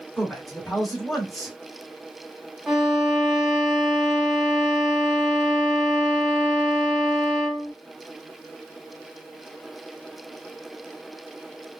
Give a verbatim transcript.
Go back to the palace at once.